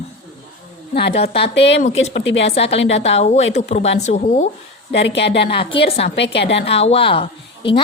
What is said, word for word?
Nah, delta T mungkin seperti biasa kalian udah tahu, yaitu perubahan suhu dari keadaan akhir sampai keadaan awal. Ingat